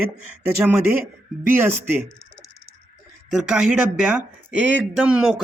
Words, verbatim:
त्याच्यामध्ये बी असते. तर काही डब्या एकदम मोकळ्या